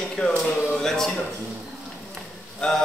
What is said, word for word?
latine.